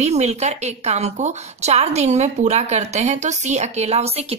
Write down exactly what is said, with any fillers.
मिलकर एक काम को चार दिन में पूरा करते हैं तो सी अकेला उसे